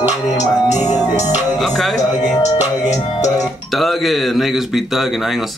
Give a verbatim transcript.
Okay. Thugging, niggas be thugging. I ain't gonna